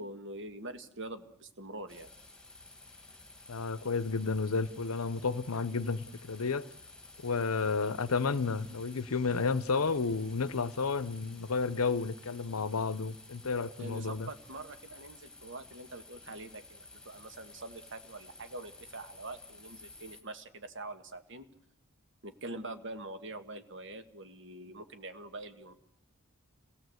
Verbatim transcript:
انه يمارس رياضه باستمرار يعني. آه كويس جدا وزي الفل، انا متفق معاك جدا في الفكره ديت، واتمنى لو يجي في يوم من الايام سوا ونطلع سوا نغير جو ونتكلم مع بعض. انت ايه رايك في الموضوع ده؟ نظبط مره كده ننزل في الوقت اللي انت بتقول عليه ده كده، نبقى مثلا نصلي الفجر ولا حاجه ونتفق على وقت وننزل فيه نتمشى كده ساعه ولا ساعتين، نتكلم بقى في باقي المواضيع وباقي الهوايات واللي ممكن نعمله باقي اليوم.